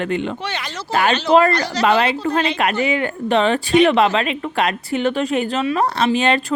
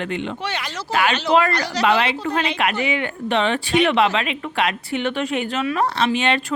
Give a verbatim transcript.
দিল। তারপর বাবা একটুখানি কাজের ছিল, বাবার একটু কাজ ছিল, তো সেই জন্য আমি আর